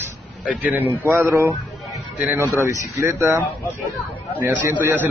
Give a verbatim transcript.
Ahí tienen un cuadro, tienen otra bicicleta, mi asiento ya se